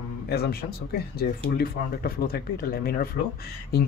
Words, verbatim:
Assumptions, ওকে, যে fully formed একটা flow থাকবে, এটা ল্যামিনার ফ্লো।